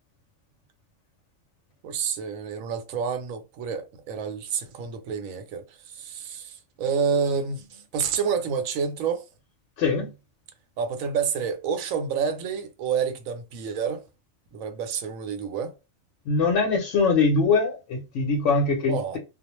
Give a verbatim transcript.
Forse era un altro anno oppure era il secondo playmaker. Ehm, passiamo un attimo al centro. Sì, No, potrebbe essere o Sean Bradley o Eric Dampier. Dovrebbe essere uno dei due. non è nessuno dei due e ti dico anche che il, te- No.